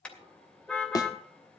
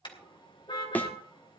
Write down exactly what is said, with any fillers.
(no speech)